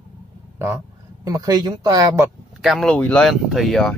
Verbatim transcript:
Đó. Nhưng mà khi chúng ta bật cam lùi lên thì uh,